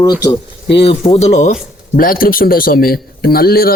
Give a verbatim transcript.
చూడొచ్చు ఈ పూతలో black thrips ఉంటాయి స్వామి, నల్లి